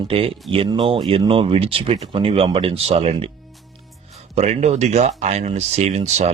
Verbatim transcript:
అంటే ఎన్నో ఎన్నో విడిచిపెట్టుకుని వెంబడించాలండి. రెండవదిగా ఆయనను సేవించాలి.